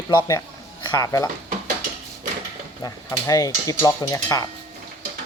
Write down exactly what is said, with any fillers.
กิ๊บล็อกเนี่ยขาดไปละนะทำให้กิ๊บล็อกตัวนี้ขาด